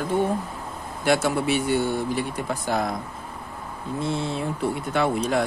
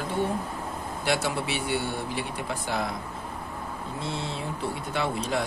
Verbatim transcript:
tu dia akan berbeza bila kita pasang. Ini untuk kita tahu je lah